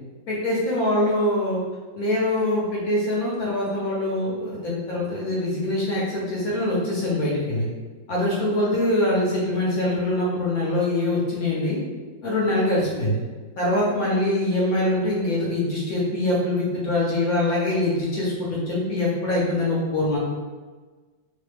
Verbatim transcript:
పెట్టేస్తే వాళ్ళు నేను పెట్టేసాను. తర్వాత వాళ్ళు దాని తర్వాత ఇది రిజిగ్నేషన్ యాక్సెప్ట్ చేశారు. ఆళ్ళొచ్చేసాను బయటికెళ్ళి. అదృష్టం కొద్దీ ఆళ్ళ సెటిల్మెంట్ సాలరీలో నాకు రెండు నెలలో ఇయ్యే వచ్చినియండి. రెండు నెలలు గడిచిపోయింది. తర్వాత మళ్ళీ ఈఎంఐలుంటే ఇంకేదో అడ్జస్ట్ చేసి పీఎఫ్‌లు విత్‌డ్రా చేయడం అలాగే అడ్జస్ట్ చేసుకుంటూ వచ్చాను. పీఎఫ్ కూడా అయిపోయిందండి ఒక నాలుగు మంత్.